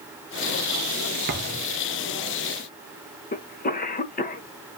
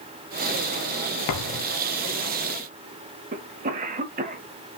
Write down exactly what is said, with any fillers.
(no speech)